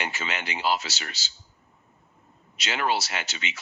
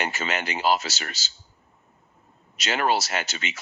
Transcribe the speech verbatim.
and commanding officers. Generals had to be